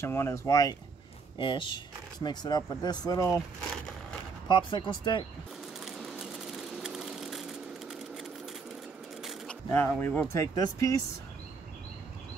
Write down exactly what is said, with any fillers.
and one is white-ish. Just mix it up with this little popsicle stick. Now we will take this piece